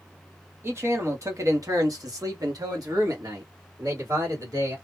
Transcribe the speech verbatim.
Each animal took it in turns to sleep in Toad's room at night, and they divided the day